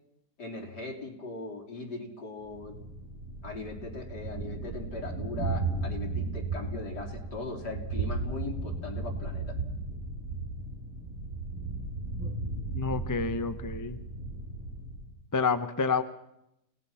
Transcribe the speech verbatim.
energético, hídrico, a nivel de, te- eh, a nivel de temperatura, a nivel de intercambio de gases, todo. O sea, el clima es muy importante para el planeta. Ok, ok. Te la, te la,